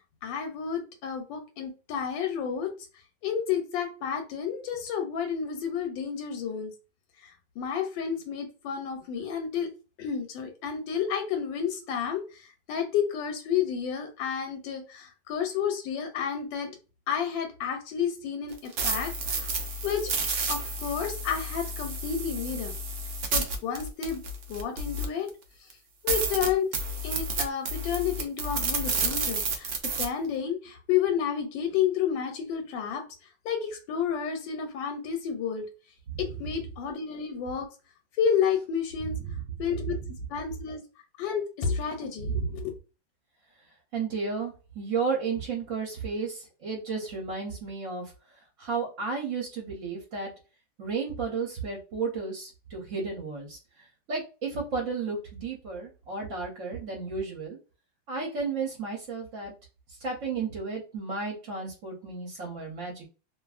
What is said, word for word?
I would uh, walk entire roads in zigzag pattern just to avoid invisible danger zones. My friends made fun of me until sorry until I convinced them that the curse were real and uh, curse was real and that I had actually seen an effect, which of course I had completely made up. But once they bought into it, we turned it uh, we turned it into a whole adventure, pretending we were navigating through magical traps like explorers in a fantasy world. It made ordinary walks feel like missions filled with suspenses and strategy. And dear, your ancient curse phase, it just reminds me of how I used to believe that rain puddles were portals to hidden worlds. Like if a puddle looked deeper or darker than usual, I convinced myself that stepping into it might transport me somewhere magic.